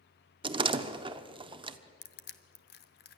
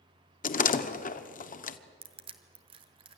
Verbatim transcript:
(no speech)